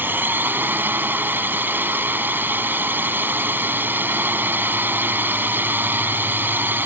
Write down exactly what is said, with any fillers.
(no speech)